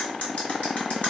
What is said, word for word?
(no speech)